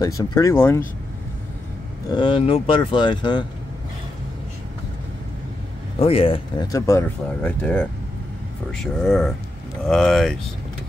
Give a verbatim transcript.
Like some pretty ones. Uh, no butterflies, huh? Oh yeah, that's a butterfly right there. For sure. Nice.